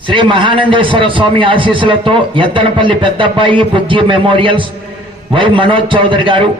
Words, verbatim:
శ్రీ మహానందేశ్వర స్వామి ఆశీస్సులతో ఎద్దనపల్లి పెద్దబ్బాయి బుజ్జి memorials why Manoj Chowdary గారు